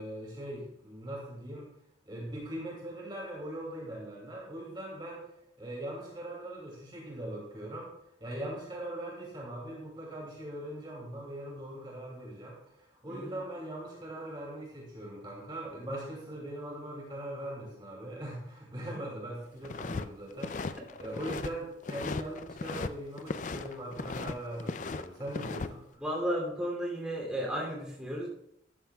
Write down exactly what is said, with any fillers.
e, şey nasıl diyeyim e, bir kıymet verirler ve o yolda ilerlerler. O yüzden ben e, yanlış kararlara da şu şekilde bakıyorum. Yani yanlış karar verdiysem abi mutlaka bir şey öğreneceğim bundan ve yarın doğru karar vereceğim. O yüzden ben yanlış kararı vermeyi seçiyorum kanka. Başkası benim adıma bir karar vermesin abi. Vermedi, ben sikile tutuyorum zaten. E, o yüzden kendi yanlış karar vereyim ama benim adıma karar vermek istiyorum. Sen ne diyorsun? Vallahi bu konuda yine e, aynı düşünüyoruz.